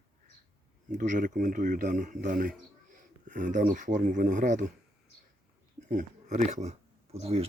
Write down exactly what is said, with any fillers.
Дуже рекомендую дану, дану, дану форму винограду. Ну, рихла, подвижна.